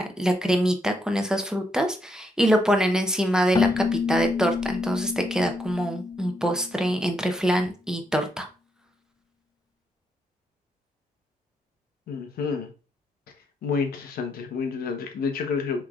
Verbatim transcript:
la cremita con esas frutas y lo ponen encima de la capita de torta. Entonces te queda como un un postre entre flan y torta. Ujú. Muy interesante, muy interesante. De hecho, creo que